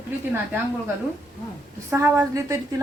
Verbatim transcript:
होती ना ते आंघोळ घालून सहा वाजले तरी तिला